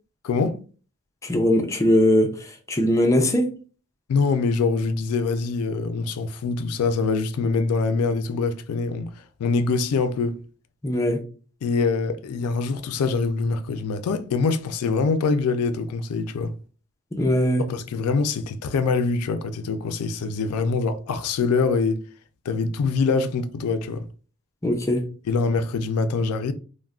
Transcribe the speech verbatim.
Comment? Tu le, rem- tu le, tu le menaçais? Non, mais genre, je lui disais, vas-y, euh, on s'en fout, tout ça, ça va juste me mettre dans la merde et tout. Bref, tu connais, on, on négocie un peu. Ouais. Et euh, il y a un jour, tout ça, j'arrive le mercredi matin, et moi, je pensais vraiment pas que j'allais être au conseil, tu vois. Genre, Ouais. parce que vraiment, c'était très mal vu, tu vois, quand t'étais au conseil. Ça faisait vraiment genre harceleur et t'avais tout le village contre toi, tu vois. Ok. Et là, un mercredi matin, j'arrive.